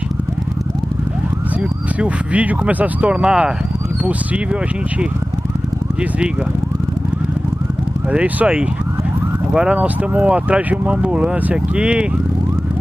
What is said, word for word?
Se, se o vídeo começar a se tornar impossível, a gente desliga. Mas é isso aí. Agora nós estamos atrás de uma ambulância aqui.